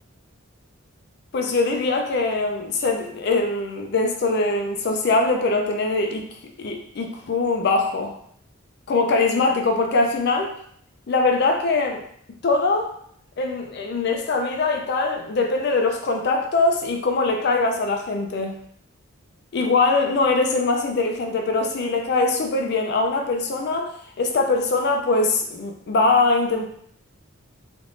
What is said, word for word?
Pues yo diría que ser eh, de esto de sociable, pero tener I Q, I- IQ bajo, como carismático, porque al final, la verdad que todo en, en esta vida y tal depende de los contactos y cómo le caigas a la gente. Igual no eres el más inteligente, pero si le caes súper bien a una persona, esta persona pues va a intentar